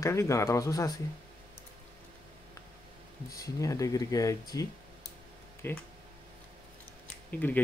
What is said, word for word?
Kali juga nggak terlalu susah sih. Di sini ada gergaji. Oke. Ini gergaji